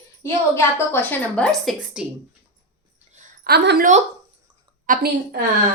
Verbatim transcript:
ये हो गया आपका क्वेश्चन नंबर सिक्सटीन। अब हम लोग अपनी